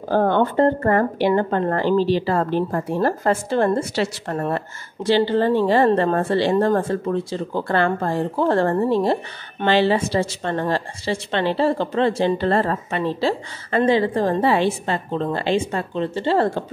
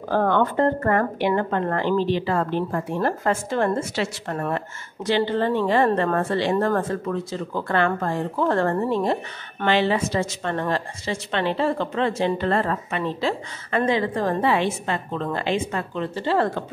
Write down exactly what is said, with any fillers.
After cramp என்ன பண்ணலாம் இமீடியட்டாக அப்படின்னு பார்த்தீங்கன்னா, ஃபஸ்ட்டு வந்து ஸ்ட்ரெச் பண்ணுங்கள். ஜென்ரலாக நீங்கள் அந்த மசில் எந்த மசில் பிடிச்சிருக்கோ கிராம்ப் ஆகிருக்கோ அதை வந்து நீங்கள் மைல்டாக ஸ்ட்ரெச் பண்ணுங்கள். ஸ்ட்ரெச் பண்ணிவிட்டு அதுக்கப்புறம் ஜென்ரலாக ரப் பண்ணிவிட்டு அந்த இடத்த வந்து ஐஸ் பேக் கொடுங்க. ஐஸ் பேக் கொடுத்துட்டு அதுக்கப்புறம்